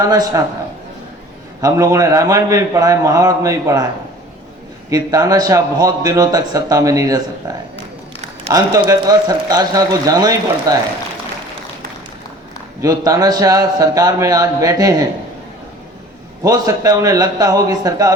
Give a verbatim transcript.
तानाशाह था। हम लोगों ने रामायण में भी पढ़ा है, महाभारत में भी पढ़ा है कि तानाशाह बहुत दिनों तक सत्ता में नहीं रह सकता है, अंततः तानाशाह को जाना ही पड़ता है। जो तानाशाह सरकार में आज बैठे हैं, हो सकता है उन्हें लगता हो कि सरकार